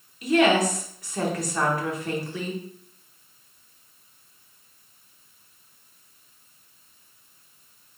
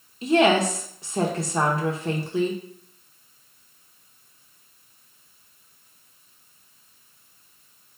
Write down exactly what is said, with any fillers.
"Yes," said Cassandra faintly.